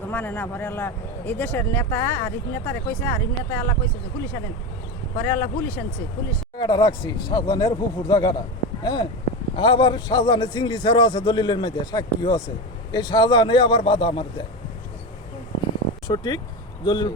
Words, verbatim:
মানে না পরে আল্লাহ এই দেশের নেতা আরিফ নেতারে কইছে আরিফ নেতা আল্লাহ কইছে যে পুলিশ আনেন পরে আল্লাহ পুলিশ আনছে পুলিশ জায়গাটা রাখছি শাহজাহানের ফুফুর জায়গাটা হ্যাঁ আবার শাহজাহানের সিংলিশারও আছে দলিলের মধ্যে সাক্ষীও আছে এই শাহজাহানে আবার বাধা আমার দেয় সঠিক দলিল